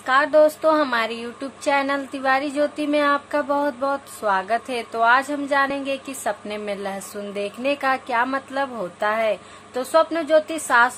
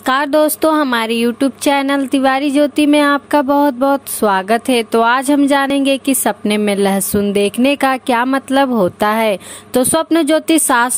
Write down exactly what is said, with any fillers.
नमस्कार दोस्तों, हमारे यूट्यूब चैनल तिवारी ज्योति में आपका बहुत बहुत स्वागत है। तो आज हम जानेंगे कि सपने में लहसुन देखने का क्या मतलब होता है। तो स्वप्न ज्योतिष शास्त्र